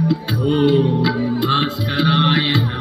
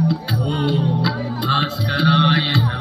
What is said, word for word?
ओम भास्कराय नमः।